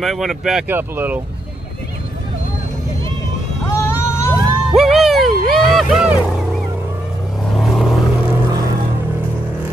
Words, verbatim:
Might want to back up a little. Oh! Woo-hoo! Woo-hoo!